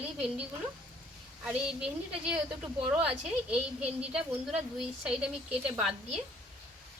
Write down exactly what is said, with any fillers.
এই ভেন্ডিগুলো আর এই ভেন্ডিটা যেহেতু একটু বড় আছে, এই ভেন্ডিটা বন্ধুরা দুই সাইড আমি কেটে বাদ দিয়ে